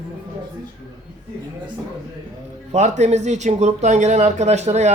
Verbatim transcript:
Far temizliği için gruptan gelen arkadaşlara